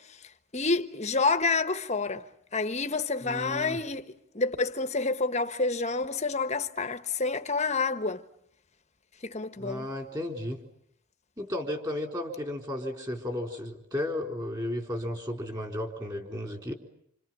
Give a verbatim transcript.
e joga a água fora. Aí você vai Hum, e depois, quando você refogar o feijão, você joga as partes sem aquela água. Fica muito bom. ah, entendi. Então, daí eu também estava querendo fazer o que você falou. você- Até eu eu ia fazer uma sopa de mandioca com legumes aqui.